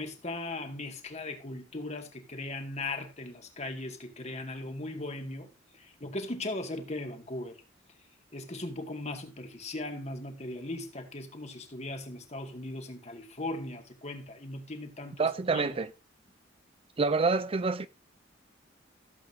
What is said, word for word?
esta mezcla de culturas que crean arte en las calles, que crean algo muy bohemio. Lo que he escuchado acerca de Vancouver es que es un poco más superficial, más materialista, que es como si estuvieras en Estados Unidos, en California, se cuenta, y no tiene tanto... Básicamente. La verdad es que es básicamente